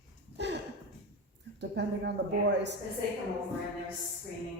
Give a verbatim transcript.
Depending on the boys. As they come over and they're screaming